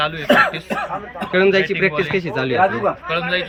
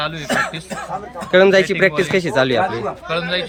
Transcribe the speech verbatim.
चालू आहे practice. कळंजाईची practice कशी चालू आहे आपली? कळंजाईची